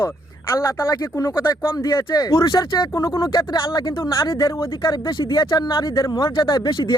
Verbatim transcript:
আল্লাহ তাআলা কি কোনো কথায় কম দিয়েছে? পুরুষের চেয়ে কোনো কোনো ক্ষেত্রে আল্লাহ কিন্তু নারীদের অধিকার বেশি দিয়েছেন, নারীদের মর্যাদায় বেশি দিয়েছেন।